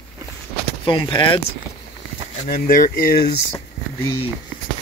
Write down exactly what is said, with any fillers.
foam pads. And then there is the